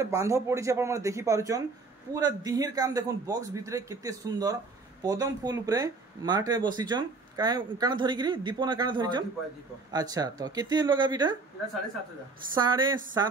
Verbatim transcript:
बांध पड़ी आप देखी पारुचन पूरा दिहिर काम देखुन बॉक्स भितर केते सुंदर पदम फूल उपरे माटे बसीचन काण धरिकी दीप ना काण धरिचन अच्छा तो केते लगाबीटा साढ़े सात हजार साढ़े सात